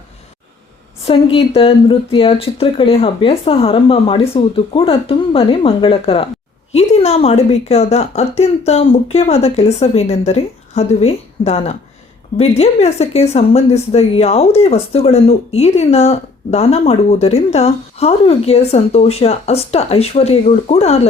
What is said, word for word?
ಸಂಗೀತ, ನೃತ್ಯ, ಚಿತ್ರಕಲೆ ಅಭ್ಯಾಸ ಆರಂಭ ಮಾಡಿಸುವುದು ಕೂಡ ತುಂಬಾ ಮಂಗಳಕರ. ಈ ದಿನ ಮಾಡಬೇಕಾದ ಅತ್ಯಂತ ಮುಖ್ಯವಾದ ಕೆಲಸವೇನೆಂದರೆ ಅದುವೇ ದಾನ. ವಿದ್ಯಾಭ್ಯಾಸಕ್ಕೆ ಸಂಬಂಧಿಸಿದ ಯಾವುದೇ ವಸ್ತುಗಳನ್ನು ಈ ದಿನ ದಾನ ಮಾಡುವುದರಿಂದ ಆರೋಗ್ಯ, ಸಂತೋಷ, ಅಷ್ಟ ಐಶ್ವರ್ಯಗಳು ಕೂಡ